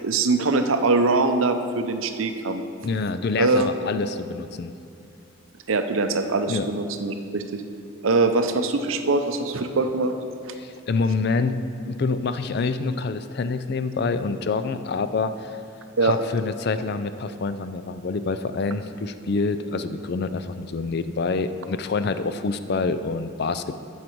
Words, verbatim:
Es ist ein kompletter Allrounder für den Stehkampf. Ja, du lernst äh, einfach alles zu benutzen. Ja, du lernst einfach alles ja. zu benutzen, richtig. Äh, was machst du für Sport? Was hast du für Sport gemacht? Im Moment mache ich eigentlich nur Calisthenics nebenbei und Joggen, aber ja. habe für eine Zeit lang mit ein paar Freunden von mir einen Volleyballverein gespielt, also gegründet, einfach nur so nebenbei. Mit Freunden halt auch Fußball und Basketball.